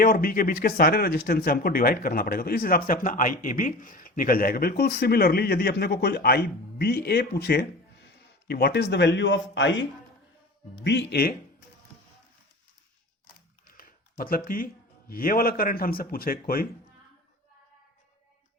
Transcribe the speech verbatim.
ए और बी के बीच के सारे रेजिस्टेंस से हमको डिवाइड करना पड़ेगा, तो इस हिसाब से अपना आई ए बी निकल जाएगा। बिल्कुल सिमिलरली यदि अपने को कोई आई बी ए पूछे कि what is the value of I B ए, मतलब कि ये वाला करंट हमसे पूछे कोई